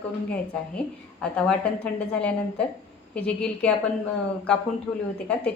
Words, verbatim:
करून घ्यायचं आहे. आता वाटण थंड झाल्यानंतर हे जे गिलके आपण कापून ठेवले होते का ते